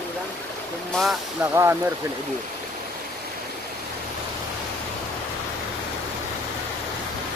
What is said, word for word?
ثم نغامر في العبور.